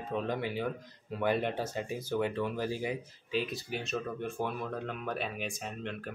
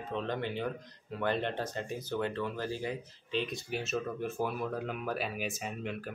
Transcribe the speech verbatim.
problem in your mobile data settings. So guys, don't worry guys, take a screenshot of your phone model number and guys send me on comment.